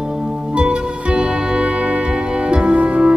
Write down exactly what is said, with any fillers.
(no speech)